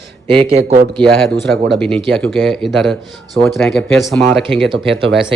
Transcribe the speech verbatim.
एक एक कोट किया है, दूसरा कोट अभी नहीं किया, क्योंकि इधर सोच रहे हैं कि फिर सामान रखेंगे तो फिर तो वैसे